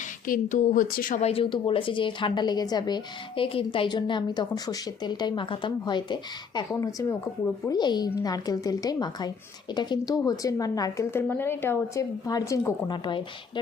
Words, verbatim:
কিন্তু হচ্ছে সবাই যেহেতু বলেছে যে ঠান্ডা লেগে যাবে এ কিন্তু তাই জন্য আমি তখন সর্ষের তেলটাই মাখাতাম ভয়তে। এখন হচ্ছে আমি ওকে পুরোপুরি এই নারকেল তেলটাই মাখাই। এটা কিন্তু হচ্ছে মানে নারকেল তেল মানে এটা হচ্ছে ভার্জিন কোকোনাট অয়েল। এটা